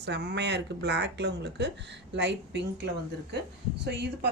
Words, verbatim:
செம்மையாக இருக்குது. பிளாக்ல உங்களுக்கு லைட் பிங்க்ல வந்திருக்கு. ஸோ இது